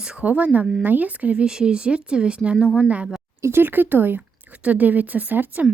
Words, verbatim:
схована в найяскравішій зірці весняного неба. І тільки той, хто дивиться серцем,